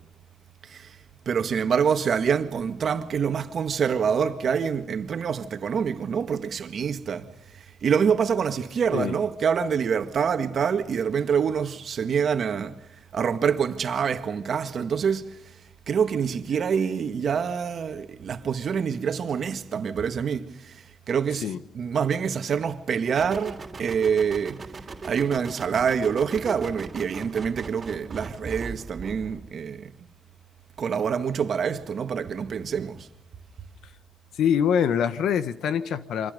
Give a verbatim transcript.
Pero sin embargo se alían con Trump, que es lo más conservador que hay en, en términos hasta económicos, ¿no? Proteccionista. Y lo mismo pasa con las izquierdas, sí. ¿no? Que hablan de libertad y tal, y de repente algunos se niegan a, a romper con Chávez, con Castro. Entonces, creo que ni siquiera hay ya... Las posiciones ni siquiera son honestas, me parece a mí. Creo que sí. más bien es hacernos pelear. Eh, hay una ensalada ideológica, bueno, y evidentemente creo que las redes también eh, colaboran mucho para esto, ¿no? Para que no pensemos. Sí, bueno, las redes están hechas para